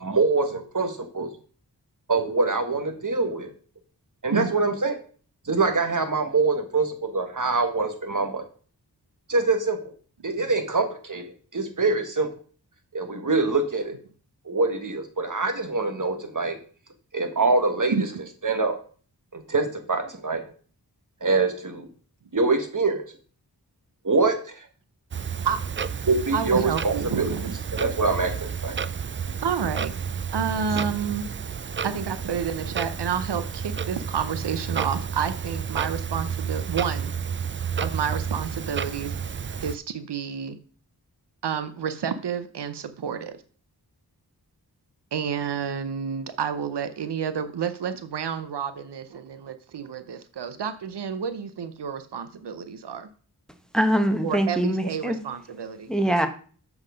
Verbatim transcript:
morals and principles of what I want to deal with. And that's what I'm saying. Just like I have my morals and principles of how I want to spend my money. Just that simple. It, it ain't complicated. It's very simple. And we really look at it for what it is. But I just want to know tonight if all the ladies can stand up and testify tonight as to your experience. What would be your responsibilities? That's what I'm asking tonight. All right. Um, I think I put it in the chat, and I'll help kick this conversation off. I think my responsibility, one of my responsibilities is to be um, receptive and supportive. And I will let any other, let's let's round robin this, and then let's see where this goes. Doctor Jen, what do you think your responsibilities are? Um, or thank at you. Least a responsibility. Yeah.